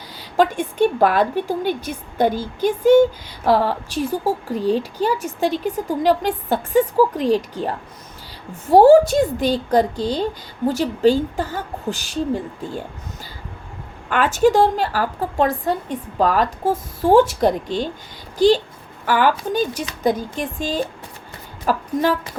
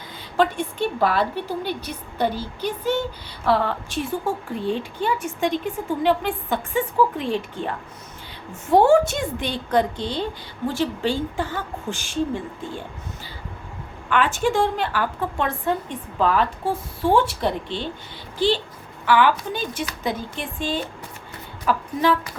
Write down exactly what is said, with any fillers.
But इसके बाद भी तुमने जिस तरीके से चीज़ों को क्रिएट किया, जिस तरीके से तुमने अपने सक्सेस को क्रिएट किया, वो चीज़ देख करके मुझे बेइंतहा खुशी मिलती है। आज के दौर में आपका पर्सन इस बात को सोच करके कि आपने जिस तरीके से अपना